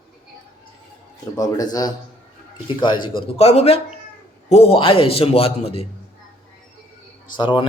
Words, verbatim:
तर बाबड्याचा किती काळजी करतो काय बाब्या. हो हो आहे शंभू आतमध्ये सर्वांना